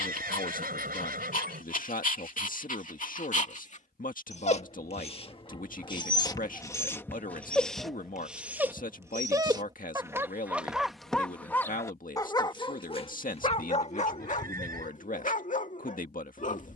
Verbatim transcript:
hours into the gun. The shot fell considerably short of us, much to Bob's delight, to which he gave expression by the utterance of two remarks of such biting sarcasm and raillery that they would infallibly have still further incensed the individuals to whom they were addressed, could they but have heard them.